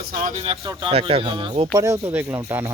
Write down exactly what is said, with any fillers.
সারাদিন একটাও টান, ওপারেও তো দেখলাম টান।